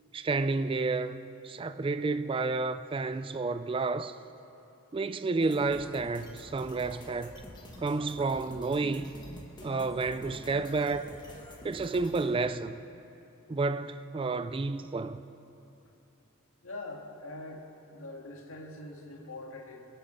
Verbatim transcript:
Standing there, separated by a fence or glass, makes me realize that some respect comes from knowing uh, when to step back. It's a simple lesson, but a deep one. Yeah, and the distance is important in